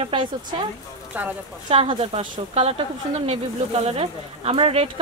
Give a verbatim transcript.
Price হচ্ছে চার হাজার পাঁচশো। কালারটা খুব সুন্দর নেভি ব্লু কালারের। আমরা রেড